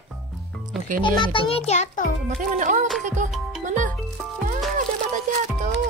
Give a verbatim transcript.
Oke, ini yang matanya itu. Jatuh. Matanya mana? Oh, mata jatuh. Mana? Wah, ada mata jatuh.